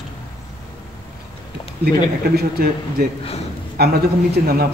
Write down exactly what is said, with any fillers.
একটা বিষয় হচ্ছে যে আমরা যখন নিচে নামলাম